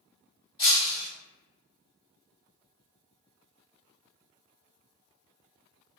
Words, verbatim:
(no speech)